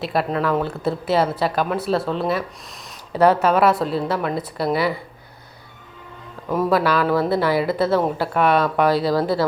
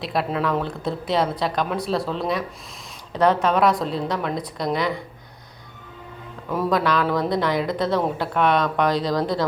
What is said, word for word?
காட்டினேன் நான் உங்களுக்கு திருப்தியாக இருந்துச்சா கமெண்ட்ஸில் சொல்லுங்கள். ஏதாவது தவறாக சொல்லியிருந்தால் மன்னிச்சுக்கோங்க. ரொம்ப நான் வந்து நான் எடுத்ததை உங்கள்கிட்ட கா இதை வந்து